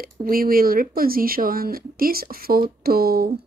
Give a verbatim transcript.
we will reposition this photo